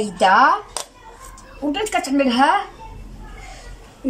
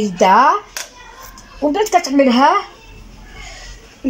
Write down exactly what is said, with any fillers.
Da. Und jetzt kannst du mit her.